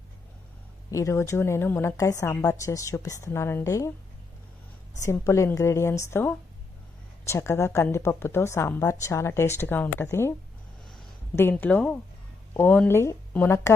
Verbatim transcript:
ఈరోజు నేను మునక్కాయ సాంబార్ చేసి చూపిస్తున్నానండి. సింపుల్ ఇంగ్రీడియంట్స్తో చక్కగా కందిపప్పుతో సాంబార్ చాలా టేస్ట్గా ఉంటుంది. దీంట్లో ఓన్లీ మునక్కాయ